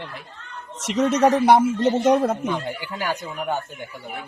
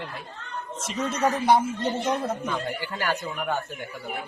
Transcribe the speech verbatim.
Security গার্ডের নামগুলো বলতে পারবেন আপনি? না ভাই, এখানে আছে, ওনারা আছে, দেখা যাবে।